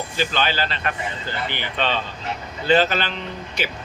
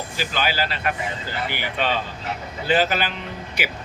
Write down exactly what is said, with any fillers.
เรียบร้อยแล้วนะครับส่วนนี้ก็เรือกำลังเก็บ